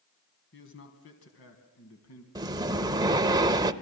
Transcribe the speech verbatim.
He is not fit to act independently.